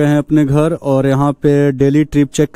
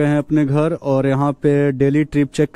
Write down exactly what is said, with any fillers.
हैं अपने घर और यहाँ पे डेली ट्रिप चेक